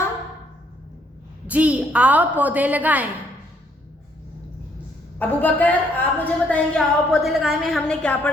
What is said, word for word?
जी, आओ पौधे लगाएं। अबू बकर, आप मुझे बताएंगे आओ पौधे लगाएं में हमने क्या पढ़ा?